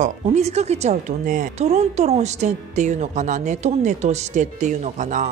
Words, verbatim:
お水かけちゃうとね、トロントロンしてっていうのかな、ねとんねとしてっていうのかな、